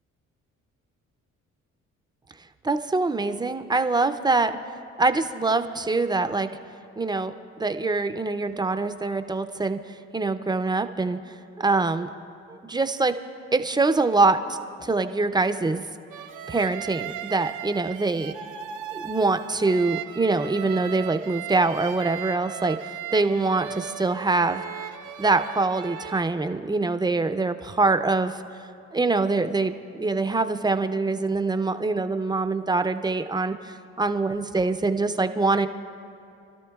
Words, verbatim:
That's so amazing. I love that I just love too that, like, you know, that your you know, your daughters, they're adults and, you know, grown up and, um, just, like, it shows a lot to, like, your guys' parenting that, you know, they want to, you know, even though they've, like, moved out or whatever else, like, they want to still have that quality time and, you know, they're they're part of, you know, they're they yeah, they have the family dinners and then the mo you know, the mom and daughter date on on Wednesdays and just, like, wanting